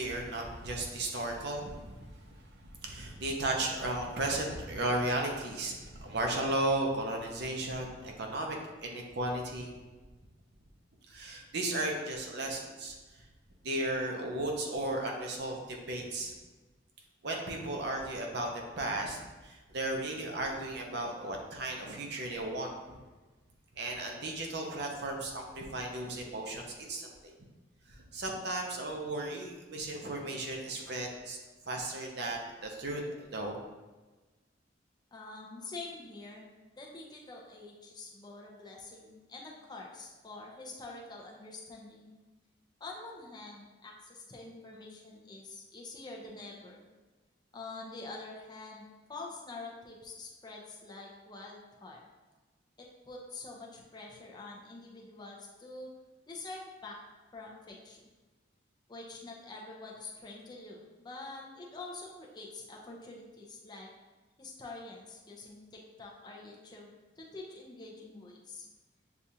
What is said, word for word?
they are not just historical. They touch uh, present uh, realities, martial law, colonization, economic inequality. These aren't just lessons, they're wounds or unresolved debates. When people argue about the past, they're really arguing about what kind of future they want. And uh, digital platforms amplify those emotions instantly. Sometimes I worry misinformation spreads faster than the truth, though. Um, same here. The digital age is both a blessing and a curse for historical understanding. On one hand, access to information is easier than ever. On the other hand, false narratives spreads like wildfire. It puts so much pressure on individuals to discern fact from fiction, which not everyone is trained to do. But it also creates opportunities like historians using TikTok or YouTube to teach engaging ways.